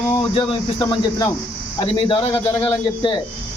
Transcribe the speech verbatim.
ఉద్యోగం ఇప్పిస్తామని చెప్పినాం. అది మీ ద్వారా జరగాలని చెప్తే